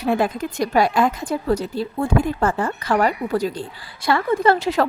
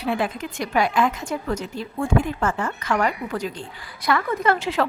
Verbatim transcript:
এখানে দেখা গেছে প্রায় এক হাজার প্রজাতির উদ্ভিদের পাতা খাওয়ার উপযোগী। শাক অধিকাংশ